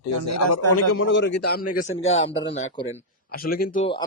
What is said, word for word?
ঠিক আছে। আবার অনেকে মনে করে কিন্তু আপনি গেছেন গা আমরা না করেন, আসলে কিন্তু